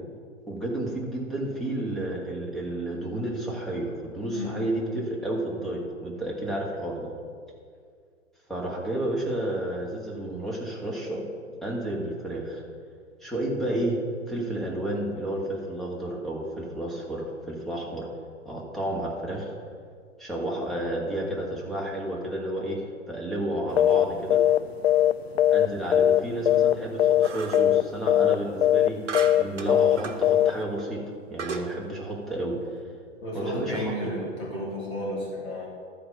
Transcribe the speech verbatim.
وبجد مفيد جدا في ال- ال- الدهون الصحيه، فالدهون الصحيه دي بتفرق قوي في الدايت، وانت اكيد عارف الحوار ده. فراح جايب يا باشا زيت زيتون، رشش رشه، انزل بالفراخ، شويه بقى ايه، فلفل الوان اللي هو الفلفل الاخضر او الفلفل الاصفر، فلفل احمر، اقطعه مع الفراخ، شوح آه، اديها كده تشويحه حلوه كده، اللي هو ايه، بقلبه على بعض كده، انزل عليه. وفي ناس مثلا تحب تحط صويا صوص، بس انا انا بالنسبه لي لو هحط احط حاجه بسيطه يعني، ما بحبش احط قوي. بس واروح ده يا باشا حاطه. بيغير التجربة خالص، أنا